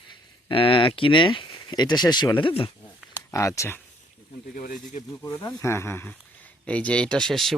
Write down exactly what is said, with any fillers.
কিনে এটা শেষ সীমানা, তাই তো? আচ্ছা, এখান থেকে এদিকে ভিউ করে দেন। হ্যাঁ হ্যাঁ হ্যাঁ, এই যে এটা শেষ